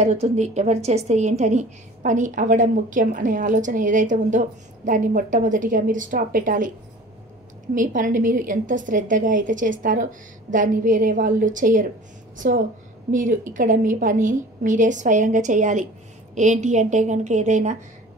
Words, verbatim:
జరుగుతుంది, ఎవరు చేస్తే ఏంటని పని అవ్వడం ముఖ్యం అనే ఆలోచన ఏదైతే ఉందో దాన్ని మొట్టమొదటిగా మీరు స్టాప్ పెట్టాలి. మీ పనిని మీరు ఎంత శ్రద్ధగా అయితే చేస్తారో దాన్ని వేరే వాళ్ళు చేయరు. సో మీరు ఇక్కడ మీ పని మీరే స్వయంగా చేయాలి. ఏంటి అంటే కనుక ఏదైనా